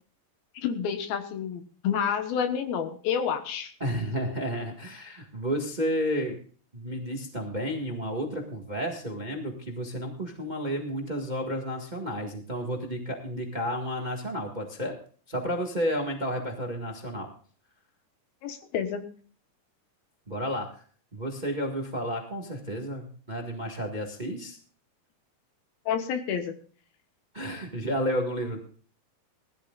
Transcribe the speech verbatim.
B está assim, raso é menor, eu acho. Você me disse também em uma outra conversa, eu lembro, que você não costuma ler muitas obras nacionais, então eu vou te indica- indicar uma nacional, pode ser? Só para você aumentar o repertório nacional. Com certeza. Bora lá. Você já ouviu falar, com certeza, né, de Machado de Assis? Com certeza. Já leu algum livro?